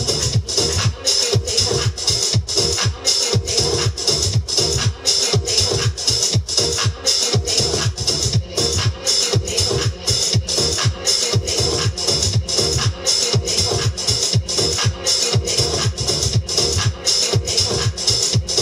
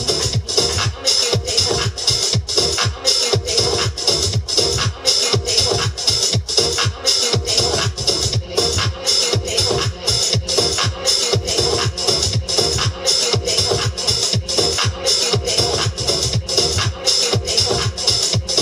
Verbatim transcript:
(no speech)